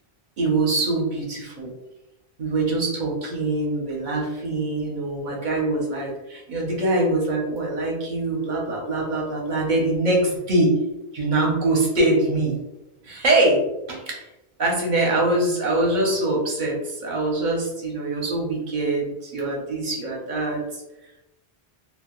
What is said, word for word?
It was so beautiful. We were just talking, we were laughing, you know. My guy was like, you know, the guy was like, oh, I like you, blah, blah, blah, blah, blah, blah. And then the next day, you now ghosted me. Hey, that's in there. I was I was just so upset. I was just, you know, you're so wicked, you are this, you are that.